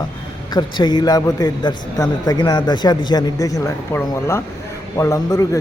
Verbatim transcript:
ఖర్చు అయ్యి లేకపోతే దర్శ తనకు తగిన దశా దిశా నిర్దేశం లేకపోవడం వల్ల వాళ్ళందరూ